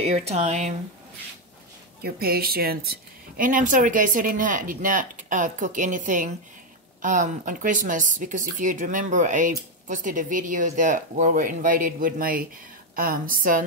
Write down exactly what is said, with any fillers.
your time, your patience. And I'm sorry guys, I did not, did not uh, cook anything um, on Christmas, because if you'd remember, I posted a video that where we're invited with my um, son